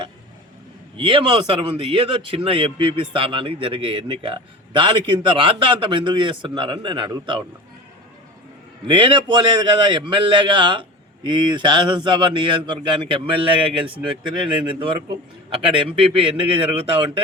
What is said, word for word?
ఏం అవసరం ఉంది? ఏదో చిన్న ఎంపీపీ స్థానానికి జరిగే ఎన్నిక, దానికి ఇంత రాద్ధాంతం ఎందుకు చేస్తున్నారని నేను అడుగుతా ఉన్నా. నేనే పోలేదు కదా, ఎమ్మెల్యేగా ఈ శాసనసభ నియోజకవర్గానికి ఎమ్మెల్యేగా గెలిచిన వ్యక్తినే నేను ఇంతవరకు. అక్కడ ఎంపీపీ ఎన్నిక జరుగుతూ ఉంటే